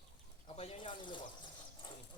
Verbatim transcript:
เอาไปย่างๆนี่เลยบ่